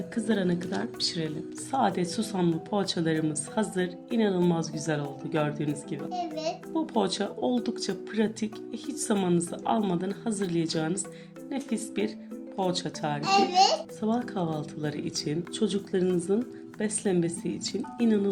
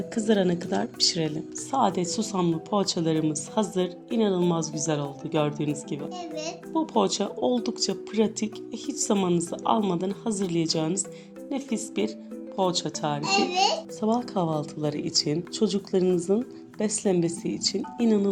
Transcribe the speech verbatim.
kızarana kadar pişirelim. Sade susamlı poğaçalarımız hazır. İnanılmaz güzel oldu gördüğünüz gibi. Evet. Bu poğaça oldukça pratik ve hiç zamanınızı almadan hazırlayacağınız nefis bir poğaça tarifi. Evet. Sabah kahvaltıları için, çocuklarınızın beslenmesi için inanılmaz